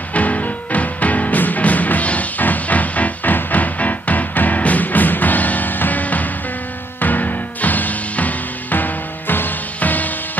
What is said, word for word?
(no speech)